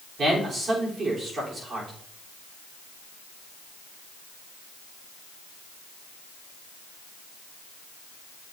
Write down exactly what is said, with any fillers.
Then a sudden fear struck his heart.